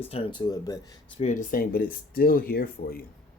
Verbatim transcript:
turn to it, but Spirit is saying, but it's still here for you.